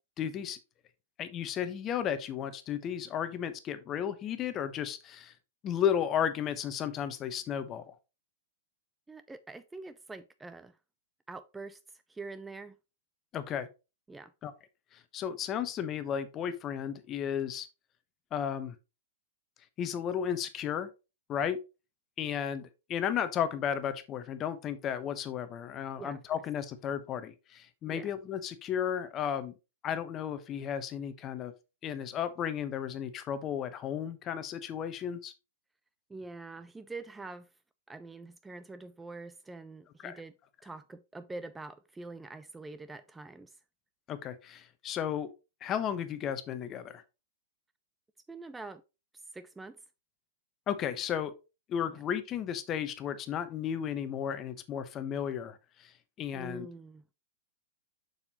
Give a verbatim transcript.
Do these uh, you said he yelled at you once. Do these arguments get real heated or just little arguments and sometimes they snowball? Yeah, it, I think it's like uh outbursts here and there. Okay. Yeah. All right. So it sounds to me like boyfriend is um he's a little insecure, right? And and I'm not talking bad about your boyfriend. Don't think that whatsoever. Uh, Yeah, I'm of talking course. as a third party. Maybe Yeah. a little insecure. Um, I don't know if he has any kind of in his upbringing there was any trouble at home kind of situations. Yeah, he did have I mean, his parents were divorced and he Okay. did talk a, a bit about feeling isolated at times. Okay. So how long have you guys been together? It's been about six months. Okay, so we're Yeah. reaching the stage to where it's not new anymore and it's more familiar. And Mm.